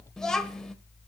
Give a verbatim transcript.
Yes.